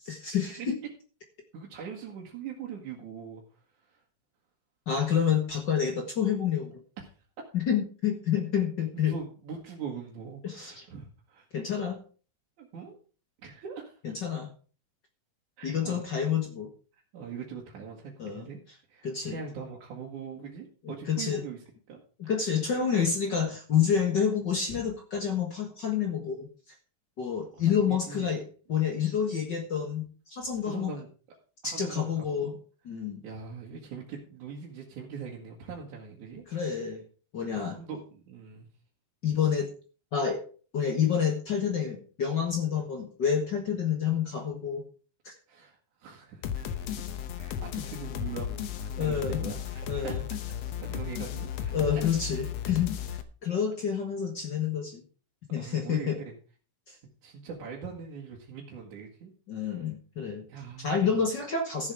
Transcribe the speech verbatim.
그거 자연스러운 초회복력이고. 아, 그러면 바꿔야 되겠다. 초회복력으로. 무서워, 못 죽어, 그럼 뭐. 괜찮아. 응? 괜찮아. 이것저것 아, 다 해봐주고. 어, 이것저것 다 해봐서 할 것 어, 같은데. 그치. 태양도 한번 가보고, 그지? 어차피 초회복력 그치. 있으니까. 그치. 초회복력 있으니까 우주여행도 해보고, 심해도 끝까지 한번 파- 확인해보고, 뭐, 일론 하긴, 머스크가 이, 뭐냐, 일론이 얘기했던 화성도 한번 화성강, 직접 화성도 가보고, 가보고, 음, 야, 이거 재밌게, 너 인생 진짜 재밌게 살겠네요. 파란만장하게, 그지? 그래. 뭐냐, 너, 음, 이번에, 아, 뭐냐, 이번에 탈퇴된 명왕성도 한번 왜 탈퇴됐는지 한번 가보고, 아트트를 누르라고 어, 얘기하는 거야? 어, 그런 거 해가지고. 어, 그렇지. 그렇게 하면서 지내는 거지. 어, 우리 근데 진짜 말도 안 되는 얘기로 재밌게 논대, 그지? 음, 그래. 다 야, 이런 거 생각해봤어.